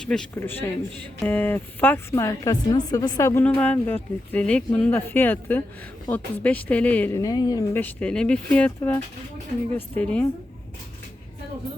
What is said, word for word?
beş kuruşaymış. E, Fax markasının sıvı sabunu var. dört litrelik. Bunun da fiyatı otuz beş TL yerine yirmi beş TL bir fiyatı var. Şimdi göstereyim.